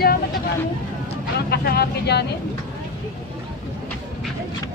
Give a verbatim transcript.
Salamat sa kami. Ang kasama kay Janet.